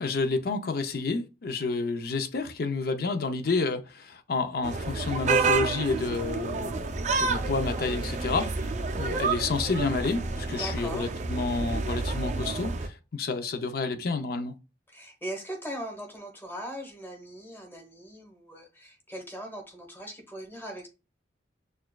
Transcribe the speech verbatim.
Je l'ai pas encore essayée. Je j'espère qu'elle me va bien dans l'idée, heu, en en fonction de ma morphologie et de de mon poids, ma taille et cetera. Heu, elle est censée bien m'aller, puisque je suis D'accord. relativement relativement costaud, donc ça ça devrait aller bien normalement. Et est-ce que tu as en dans ton entourage une amie, un ami ou heu, quelqu'un dans ton entourage qui pourrait venir avec